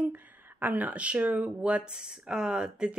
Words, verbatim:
I'm not sure what's uh, the